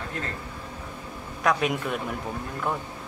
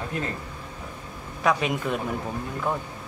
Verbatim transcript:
ที่หนึ่งถ้าเป็นเกิดเหมือนผมมันก็